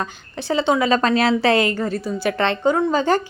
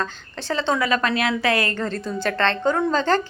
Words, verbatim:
कशाला तोंडाला पाणी आणताय, घरी तुमच्या ट्राय करून बघा.